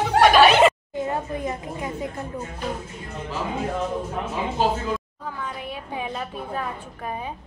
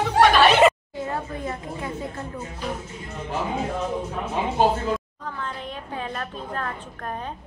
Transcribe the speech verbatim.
तेरा भैया के कैफे का लोगो। हमारा ये पहला पिज़्ज़ा आ चुका है।